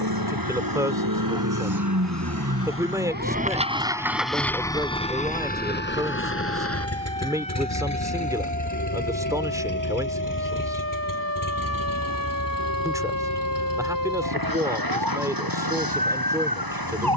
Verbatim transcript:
particular persons that we love, but we may expect among a great variety of occurrences to meet with some singular and astonishing coincidences. Interest, the happiness of one is made a source of enjoyment to the